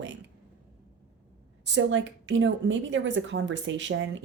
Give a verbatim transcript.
wing. So like, you know, maybe there was a conversation,